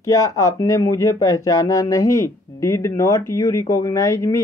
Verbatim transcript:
क्या आपने मुझे पहचाना नहीं? Did not you recognise me?